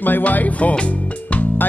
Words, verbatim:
My wife, oh,